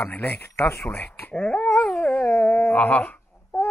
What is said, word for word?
Anne, lehke, tassulehke. Aha.